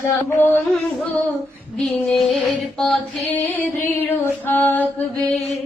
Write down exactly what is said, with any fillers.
বন্ধু দিনের পথে দৃঢ় থাকবে।